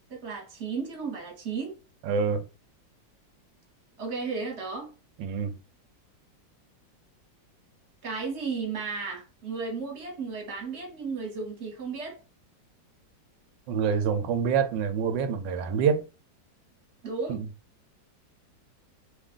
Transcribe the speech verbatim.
Tức là chín chứ không phải là chín. Ừ. Ok, thì đấy là tớ. Ừ. Cái gì mà người mua biết, người bán biết nhưng người dùng thì không biết? Người dùng không biết, người mua biết mà người bán biết. Đúng. Ừ.